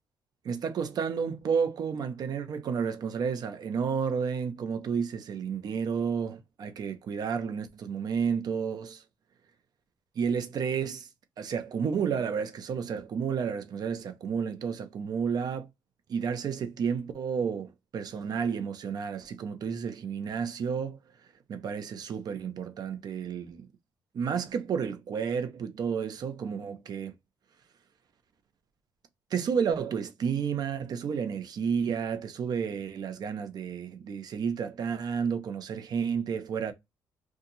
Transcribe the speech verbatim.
Me está costando un poco mantenerme con las responsabilidades a- en orden, como tú dices, el dinero, hay que cuidarlo en estos momentos y el estrés se acumula, la verdad es que solo se acumula, las responsabilidades se acumulan y todo se acumula y darse ese tiempo personal y emocional, así como tú dices, el gimnasio me parece súper importante, el- más que por el cuerpo y todo eso, como que te sube la autoestima, te sube la energía, te sube las ganas de, de seguir tratando, conocer gente fuera.